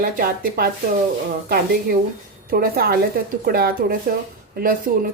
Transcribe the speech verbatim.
चार ते पाच कांदे घेऊन थोडंसं आल्याचा तुकडा, थोडंसं लसूण,